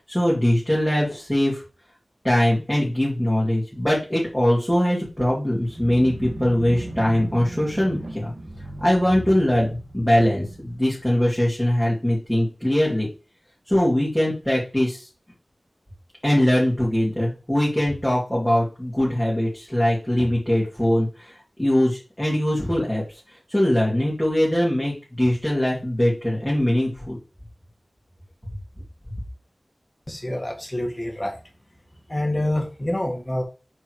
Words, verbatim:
So digital labs save time and give knowledge, but it also has problems. Many people waste time on social media. I want to learn balance. This conversation helped me think clearly. So we can practice and learn together. We can talk about good habits like limited phone use and useful apps. So learning together make digital life better and meaningful. Yes, you're absolutely right. And uh, you know, uh,